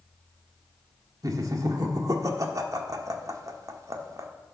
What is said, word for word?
(no speech)